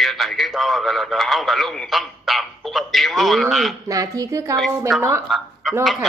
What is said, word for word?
ไหนก็ก็แล้วก็เฮาก็ลงทำตามปกติเฮานะหน้าที่คือเก่าแม่นเนาะเนาะค่ะ